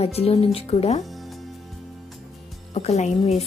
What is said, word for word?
మధ్యలో నుంచి కూడా ఒక లైన్ వేసి